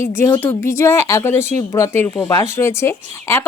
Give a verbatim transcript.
যেহেতু বিজয়া একাদশী ব্রতের উপবাস রয়েছে,